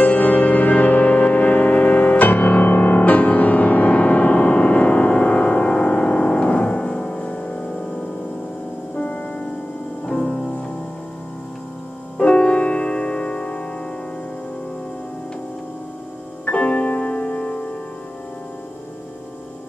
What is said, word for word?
(no speech)